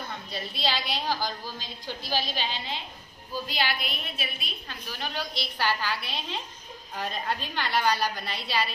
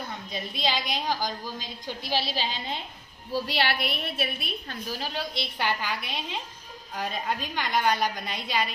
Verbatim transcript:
हम जल्दी आ गए हैं और वो मेरी छोटी वाली बहन है वो भी आ गई है जल्दी। हम दोनों लोग एक साथ आ गए हैं और अभी माला वाला बनाई जा रही